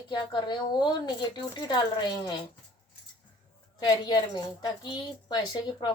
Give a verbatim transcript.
क्या कर रहे हैं, वो निगेटिविटी डाल रहे हैं कैरियर में ताकि पैसे की प्रॉब्लम